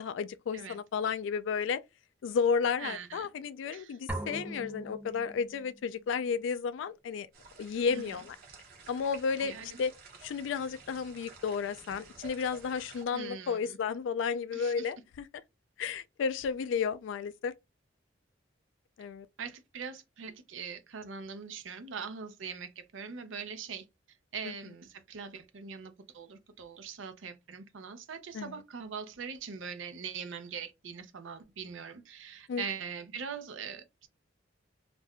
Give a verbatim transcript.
daha acı Evet. koysana falan gibi böyle zorlar hatta. He. Hani, diyorum ki biz sevmiyoruz, hani, o kadar acı ve çocuklar yediği zaman, hani, yiyemiyorlar. Ama o böyle, Yani. işte, şunu birazcık daha mı büyük doğrasan, içine biraz daha şundan mı Hımm. koysan falan gibi böyle karışabiliyor maalesef. Evet. Artık biraz pratik, eee, kazandığımı düşünüyorum. Daha hızlı yemek yapıyorum ve böyle şey, Hı eee, hı. mesela pilav yapıyorum, yanına bu da olur, bu da olur, salata yaparım falan. Sadece Evet. sabah kahvaltıları için böyle ne yemem gerektiğini falan bilmiyorum. Hı hı. Eee, biraz, eee